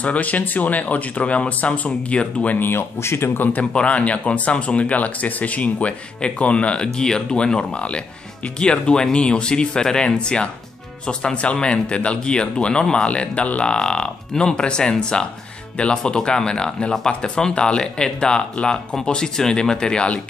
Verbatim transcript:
Nella recensione oggi troviamo il Samsung Gear due Neo, uscito in contemporanea con Samsung Galaxy S cinque e con Gear due normale. Il Gear due Neo si differenzia sostanzialmente dal Gear due normale dalla non presenza della fotocamera nella parte frontale e dalla composizione dei materiali